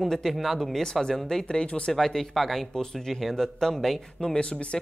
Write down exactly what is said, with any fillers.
um determinado mês fazendo day trade, você vai ter que pagar imposto de renda também no mês subsequente.